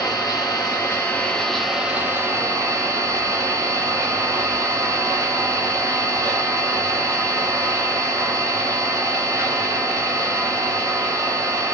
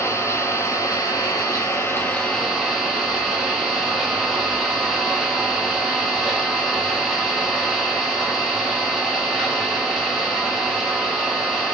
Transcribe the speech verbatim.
(no speech)